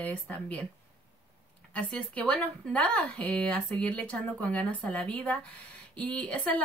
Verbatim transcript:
ustedes también. Así es que bueno, nada, eh, a seguirle echando con ganas a la vida. Y esa es la